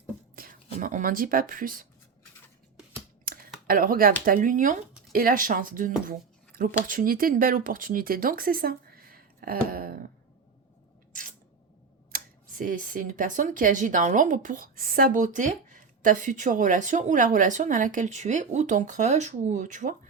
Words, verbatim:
On m'en dit pas plus. Alors, regarde, tu as l'union et la chance de nouveau. L'opportunité, une belle opportunité. Donc, c'est ça. Euh, c'est une personne qui agit dans l'ombre pour saboter ta future relation ou la relation dans laquelle tu es, ou ton crush, ou tu vois.